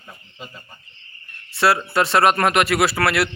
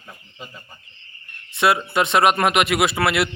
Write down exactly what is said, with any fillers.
आपण स्वतः पाहतो. सर, तर सर्वात महत्त्वाची गोष्ट म्हणजे